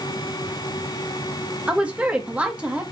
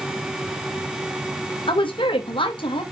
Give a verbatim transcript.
I was very polite to her.